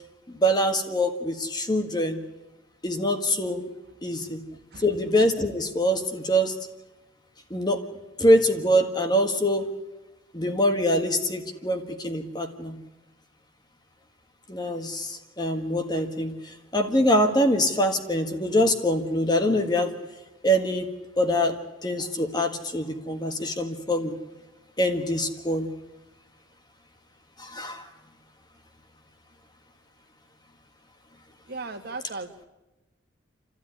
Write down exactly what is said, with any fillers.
balance work with children is not so easy. So the best thing is for us to just not pray to God and also be more realistic when picking a partner. That's um, what I think. I think our time is fast spent. We could just conclude. I don't know if you have any other things to add to the conversation before we end this call. Yeah, that has